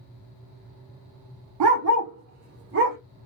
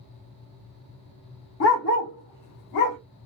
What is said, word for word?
(no speech)